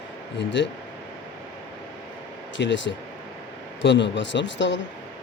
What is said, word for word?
Endi kelasi P ni bosamiz tag'in.